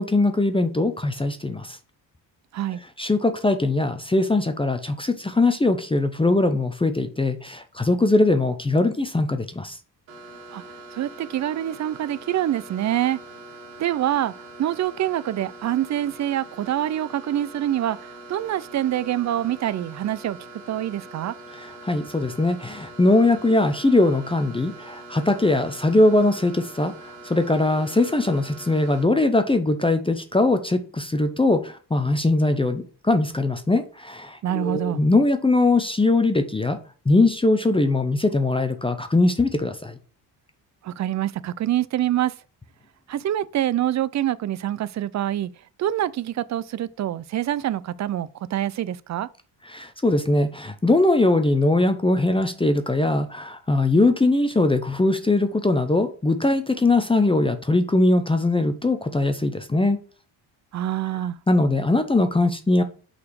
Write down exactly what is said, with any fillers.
見学イベントを開催しています。はい。収穫体験や生産者から直接話を聞けるプログラムも増えていて、家族連れでも気軽に参加できます。あ、そうやって気軽に参加できるんですね。では、農場見学で安全性やこだわりを確認するには、どんな視点で現場を見たり、話を聞くといいですか？はい、そうですね。農薬や肥料の管理、畑や作業場の清潔さ、それから生産者の説明がどれだけ具体的かをチェックすると、まあ、安心材料が見つかりますね。なるほど。農薬の使用履歴や認証書類も見せてもらえるか確認してみてください。わかりました。確認してみます。初めて農場見学に参加する場合、どんな聞き方をすると生産者の方も答えやすいですか？そうですね。どのように農薬を減らしているかや、あ有機認証で工夫していることなど、具体的な作業や取り組みを尋ねると答えやすいですね。ああなので、あなたの関心に